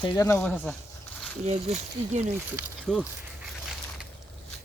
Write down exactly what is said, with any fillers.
সেই জন্য বসেছে